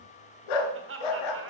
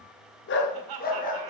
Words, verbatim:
(no speech)